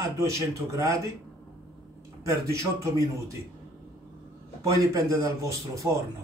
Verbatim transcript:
a duecento gradi per diciotto minuti. Poi dipende dal vostro forno.